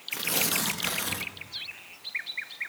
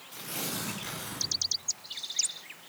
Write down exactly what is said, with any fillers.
(no speech)